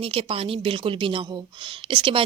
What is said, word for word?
के पानी बिल्कुल भी ना हो। इसके बाद